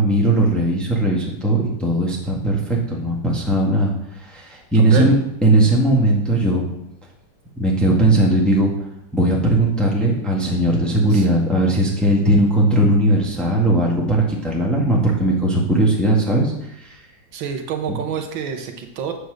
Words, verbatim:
Miro, lo reviso, reviso todo y todo está perfecto, no ha pasado nada. Y en Ok. ese, en ese momento yo me quedo pensando y digo, voy a preguntarle al señor de seguridad a ver si es que él tiene un control universal o algo para quitar la alarma, porque me causó curiosidad, ¿sabes? Sí, ¿cómo, cómo es que se quitó?